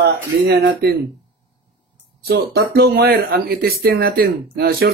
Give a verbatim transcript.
linya natin. So, tatlong wire ang itesting natin. Uh, short